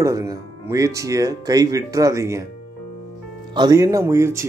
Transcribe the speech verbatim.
தொடருங்க, முயற்சியை கை விட்டுறாதீங்க. அது என்ன முயற்சி?